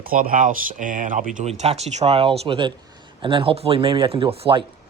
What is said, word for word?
Clubhouse, and I'll be doing taxi trials with it. And then hopefully maybe I can do a flight